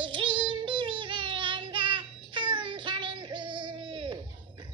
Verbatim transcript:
Dream